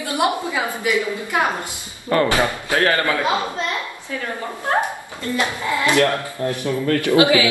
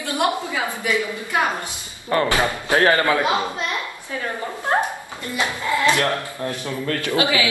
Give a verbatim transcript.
De lampen gaan verdelen op de kamers. Oh, ga, ga jij daar maar lekker doen. Zijn er lampen? Lampen? Ja, hij is nog een beetje open. Okay.